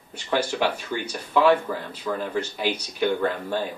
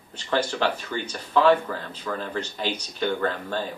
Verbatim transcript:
which equates to about three to five grams for an average eighty kilogram male.